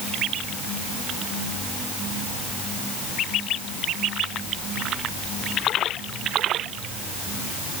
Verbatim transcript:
(no speech)